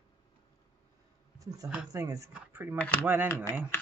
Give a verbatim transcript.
Since the whole thing is pretty much wet anyway.